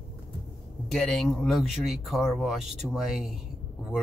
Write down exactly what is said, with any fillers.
getting luxury car wash to my